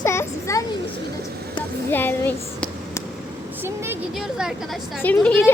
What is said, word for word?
Güzel miymiş video? Güzelmiş. Şimdi gidiyoruz arkadaşlar. Şimdi gidiyoruz.